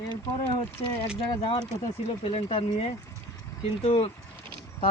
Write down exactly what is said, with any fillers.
এরপরে হচ্ছে এক জায়গায় যাওয়ার কথা ছিল প্লেনটা নিয়ে, কিন্তু